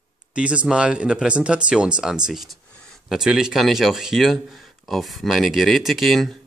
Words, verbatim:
Dieses Mal in der Präsentationsansicht. Natürlich kann ich auch hier auf meine Geräte gehen,